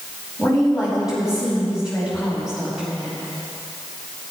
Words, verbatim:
When are you likely to receive these dread powers, Doctor